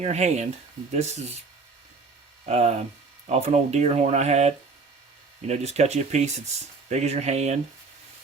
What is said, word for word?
your hand. This is uh, off an old deer horn I had. You know, just cut you a piece that's big as your hand.